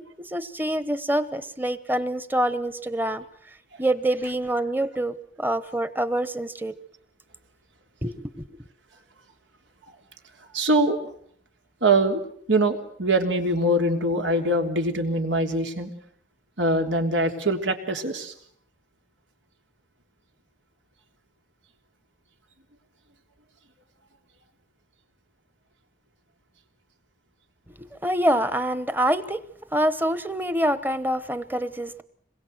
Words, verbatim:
just change the surface, like uninstalling Instagram, yet they being on YouTube uh, for hours instead. So, uh, you know, we are maybe more into idea of digital minimization uh, than the actual practices. Uh, yeah, and I think uh, social media kind of encourages